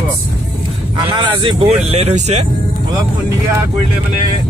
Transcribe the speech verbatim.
আমাৰ আজি বহুত লেট হৈছে অলপ সন্ধিয়া কৰিলে মানে